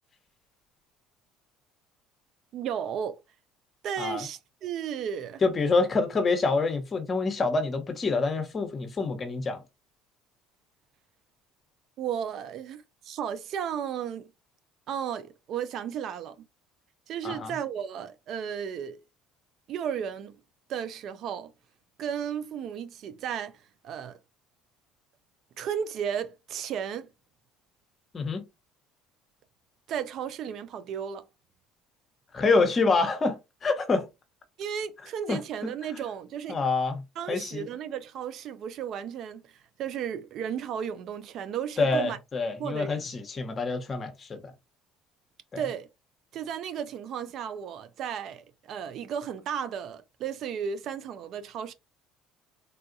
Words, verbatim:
有，但啊？是就比如说可能特别小，或者你父，因为你小到你都不记得，但是父你父母跟你讲。我好像，哦，我想起来了，就是在啊哈。我呃幼儿园的时候，跟父母一起在呃春节前嗯哼。在超市里面跑丢了。很有趣吧？因为春节前的那种，就是啊，当很喜。时的那个超市，不是完全就是人潮涌动，全都是购买对对，因为很货的人。喜庆嘛，大家都出来买吃的。对。对，就在那个情况下，我在呃一个很大的类似于三层楼的超市。